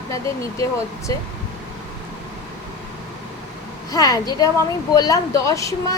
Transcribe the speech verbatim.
আপনাদের নিতে হচ্ছে। হ্যাঁ, যেটা আমি বললাম দশ মাস